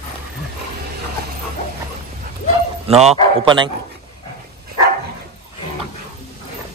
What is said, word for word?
No, open anh.